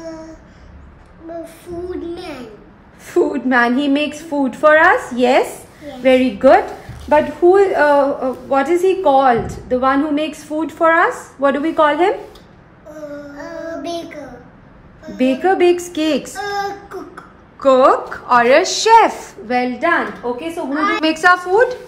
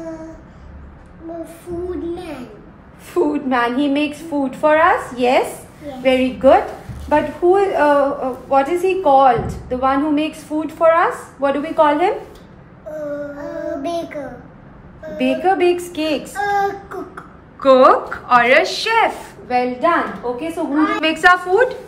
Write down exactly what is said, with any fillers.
Uh, food man. Food man. He makes food for us. Yes. Yes. Very good. But who? Uh, uh, what is he called? The one who makes food for us? What do we call him? Uh, uh, baker. Uh, baker bakes cakes. Uh, cook. Cook or a chef. Well done. Okay. So who I makes our food?